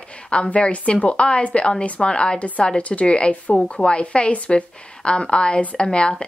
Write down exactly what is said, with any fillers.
um, very simple eyes, but on this one I decided to do a full kawaii face with um, eyes, a mouth